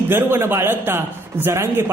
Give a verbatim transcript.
गर्व न बाळगता जरांगे